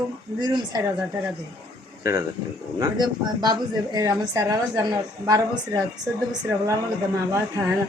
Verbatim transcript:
দুই রুম চার হাজার টাকা দেয় চার হাজার টাকা না বাবু যে আমার স্যারারা জান্নাত বারো বছর চোদ্দ বছর বলে আমার মা বাবা থাকে না